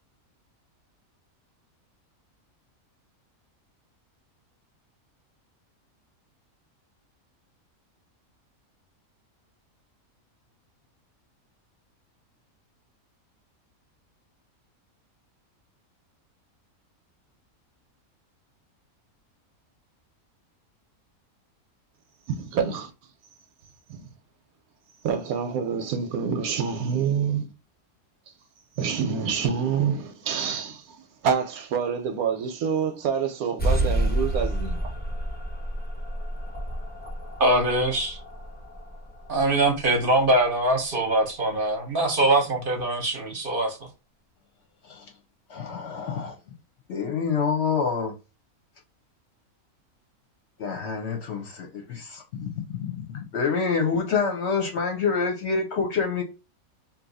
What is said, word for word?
اعتراف لازم شاهین عطر وارد بازی شد. سر صحبت امروز از نیما. آرش همینم پدرام بعد من صحبت کنه. نه صحبت کن پدرام. چی میگی؟ صحبت کن. ببین آقا دهنتون سرویس. ببین هوتن داشت من که بهت یه کوکر می